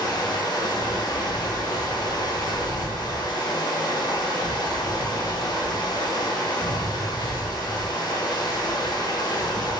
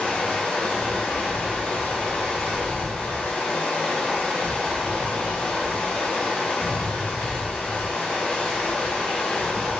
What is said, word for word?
(no speech)